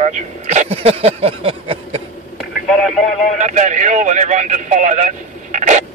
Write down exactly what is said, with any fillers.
But I'm more line up that hill and everyone just follow that.